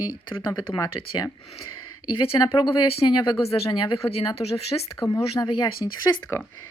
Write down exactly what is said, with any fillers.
i trudno wytłumaczyć je. I wiecie, na progu wyjaśnieniowego zdarzenia wychodzi na to, że wszystko można wyjaśnić. Wszystko.